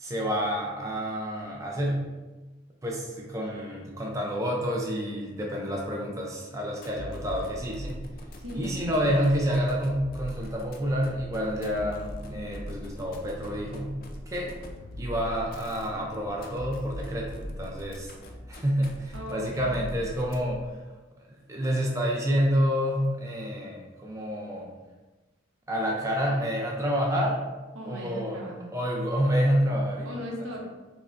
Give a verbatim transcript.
se va a hacer, pues con, contando votos y depende de las preguntas a las que hayan votado que sí, sí. sí. Y si no dejan que se haga la consulta popular, igual ya eh, pues Gustavo Petro dijo que iba a aprobar todo por decreto. Entonces, básicamente es como les está diciendo eh, como a la cara, ¿me dejan trabajar? O, o, me dejan trabajar. O, o me dejan trabajar. O no estorbo.